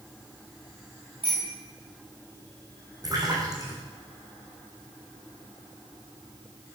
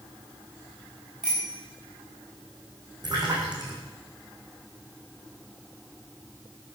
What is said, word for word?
(no speech)